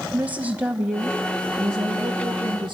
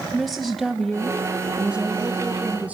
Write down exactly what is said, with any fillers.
Missus W is a little